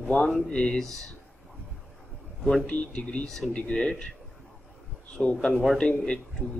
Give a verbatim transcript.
One is twenty degrees centigrade, so converting it to